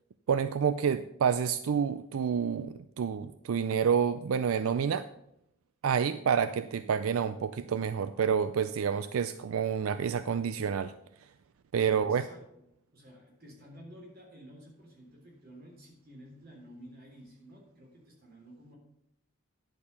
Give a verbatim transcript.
Ponen como que pases tu, tu, tu, tu dinero, bueno, de nómina ahí para que te paguen a un poquito mejor, pero pues digamos que es como una pieza condicional. Pero bueno, Exacto. O sea, te están dando ahorita el once por ciento efectivamente si tienes la nómina ahí. Si no, creo que te están dando como